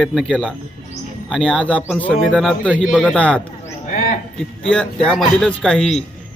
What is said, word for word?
प्रयत्न केला आणि आज आपण संविधानातही बघत आहात की त्या त्यामधीलच काही